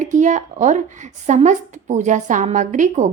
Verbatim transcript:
किया और समस्त पूजा सामग्री को